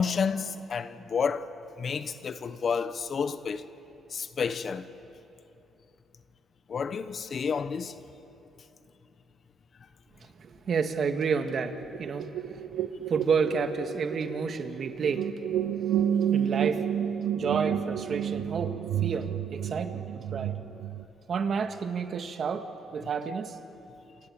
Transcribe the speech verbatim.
emotions and what makes the football so spe- special. What do you say on this? Yes, I agree on that. You know, football captures every emotion we play in life: joy, frustration, hope, fear, excitement, and pride. One match can make us shout with happiness,